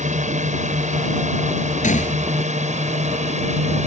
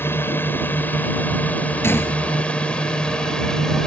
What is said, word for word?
(no speech)